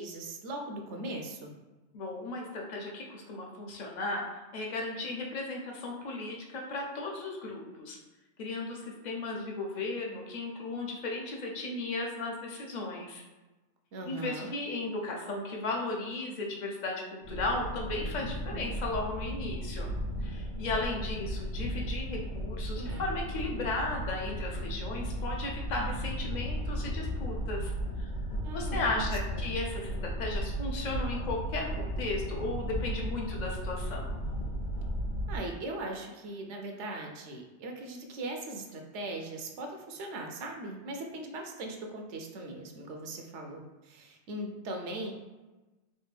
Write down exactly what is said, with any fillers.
Logo do começo? Bom, uma estratégia que costuma funcionar é garantir representação política para todos os grupos, criando sistemas de governo que incluam diferentes etnias nas decisões. Investir Aham. em educação que valorize a diversidade cultural também faz diferença logo no início. E além disso, dividir recursos de forma equilibrada entre as regiões pode evitar ressentimentos e disputas. Você Ah, acha que nossa. essas estratégias funcionam em qualquer contexto ou depende muito da situação? Ai, eu acho que, na verdade, eu acredito que essas estratégias podem funcionar, sabe? Mas depende bastante do contexto mesmo, igual você falou. E também